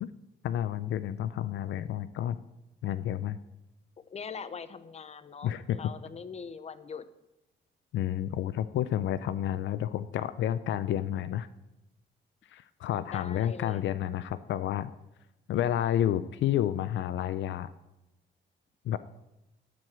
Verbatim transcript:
ขนาดวันหยุดยังต้องทำงานเลยโอ้ my god งานเยอะมากเนี่ยแหละวัยทำงานเนาะเราจะไม่มีวันหยุดอืมโอ้ถ้าพูดถึงวัยทำงานแล้วเดี๋ยวผมเจาะเรื่องการเรียนหน่อยนะขอถามได้เรื่องการเลยเรียนหน่อยนะครับแบบว่าเวลาอยู่พี่อยู่มหาลัยอะแบบ